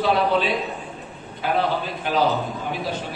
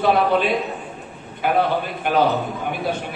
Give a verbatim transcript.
তারা বলে খেলা হবে খেলা হবে, আমি তার সঙ্গে